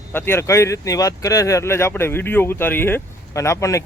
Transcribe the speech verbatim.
અત્યારે કઈ રીતની વાત કરે છે એટલે જ આપણે વિડીયો ઉતારી છે અને આપણને